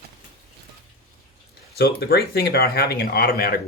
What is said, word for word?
So the great thing about having an automatic